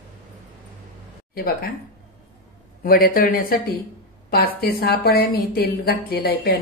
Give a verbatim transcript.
हे बघा, वड्या तळण्यासाठी पाच ते सहा पळ्या मी तेल घातलेलं आहे पॅन